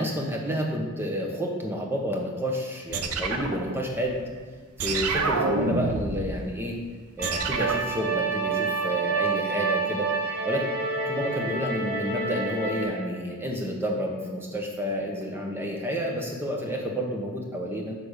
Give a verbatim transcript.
أصلًا قبلها كنت خُضت مع بابا نقاش يعني طويل ونقاش حاد في فكرة إن أنا بقى ال يعني إيه، آآ أبتدي أشوف شُغل، أبتدي أشوف أي حاجة وكده، ولكن بابا كان بيقولها من من مبدأ إن هو إيه، يعني انزل اتدرّب في مستشفى، انزل اعمل أي حاجة، بس تبقى في الآخر برضه موجود حوالينا.